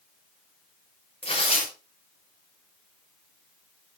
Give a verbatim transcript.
(no speech)